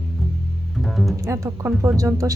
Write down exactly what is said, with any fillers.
এতক্ষণ পর্যন্ত